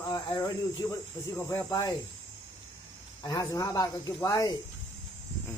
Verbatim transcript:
ไอ้ร้อยนิ้วชื่อภาษีของแฟไปไอ้ห้าสิบห้าบาทก็เก็บไว้